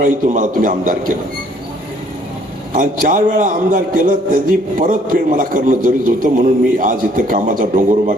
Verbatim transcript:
तुम्हाला तुम्ही आमदार केलं आणि चार वेळा आमदार केलं, त्याची परतफेड मला करणं जरुरीच होतं. म्हणून मी आज इथं कामाचा डोंगर उभा